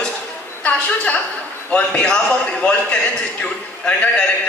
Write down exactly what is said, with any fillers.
Tashu Chak. On behalf of Evolve Career Institute, under Director